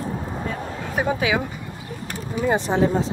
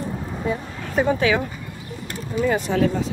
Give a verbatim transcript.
Mira, estoy contigo. El mío sale más